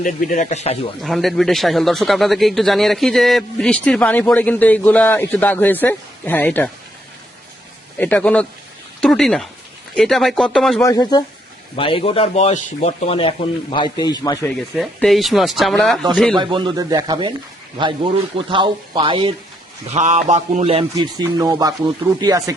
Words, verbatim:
Hundred বিডের একটা Sahiwal, hundred বিডের Sahiwal. দর্শক আপনাদেরকে একটু জানিয়ে রাখি যে বৃষ্টির পানি পড়ে কিন্তু এইগুলা একটু দাগ হয়েছে। হ্যাঁ, এটা এটা কোনো ত্রুটি না। এটা ভাই কত মাস বয়স হয়েছে? ভাই এগোটার বয়স বর্তমানে এখন ভাই তেইশ মাস হয়ে গেছে। তেইশ মাস চামড়া ভাই বন্ধুদের দেখাবেন। ভাই গরুর কোথাও পায়ের ঘা বা কোনো ল্যাম্পির চিহ্ন বা কোনো ত্রুটি আছে